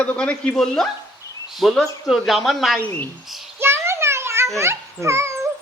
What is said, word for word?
দোকানে কি বললো? বললো তো জামা নাই।